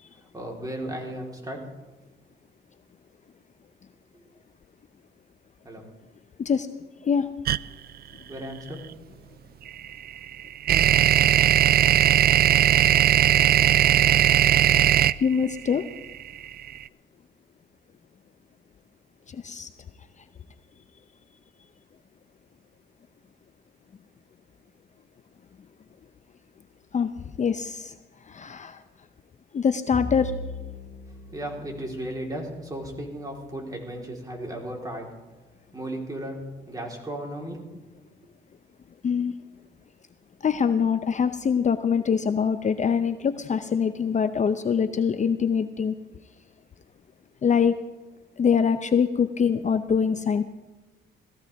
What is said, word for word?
Uh, where I am start? Hello. Just, yeah. Where I am start? You must uh, just a minute. Um, yes. The starter. Yeah, it is really does. So speaking of food adventures, have you ever tried molecular gastronomy? I have not. I have seen documentaries about it and it looks fascinating but also little intimidating. Like they are actually cooking or doing science.